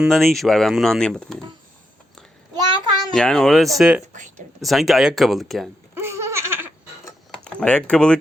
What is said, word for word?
Bunda ne işi var? Ben bunu anlayamadım yani. Yani orası sanki ayakkabılık yani. Ayakkabılık